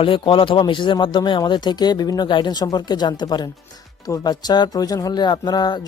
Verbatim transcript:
ফলে কল অথবা মেসেজের মাধ্যমে আমাদের থেকে বিভিন্ন গাইডেন্স সম্পর্কে জানতে পারেন। তো বাচ্চার প্রয়োজন হলে আপনারা